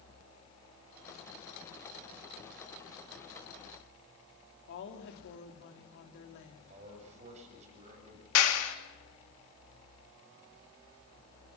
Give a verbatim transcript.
All had borrowed money on their land. Our forces were